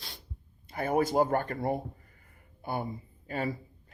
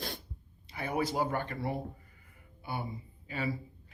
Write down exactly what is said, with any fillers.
I always loved rock and roll. Um, and